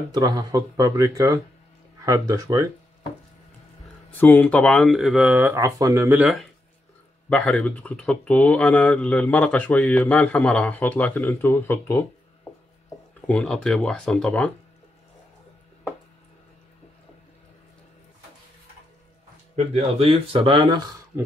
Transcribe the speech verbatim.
راح احط بابريكا حادة شوي، ثوم طبعا، اذا عفوا ملح بحري بدكم تحطوا. انا المرقة شوي مالحة ما راح احط، لكن انتو حطوا تكون اطيب واحسن طبعا. بدي اضيف سبانخ